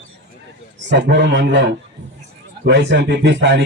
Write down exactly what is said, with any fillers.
సబ్బవరం మండలం vice MPP స్థానిక